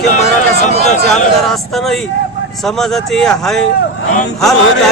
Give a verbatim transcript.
मराठा समाजाचे आमदार असतानाही समाजाचे हाय हाल होत आहे.